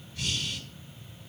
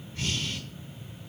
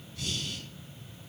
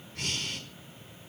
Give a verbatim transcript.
(no speech)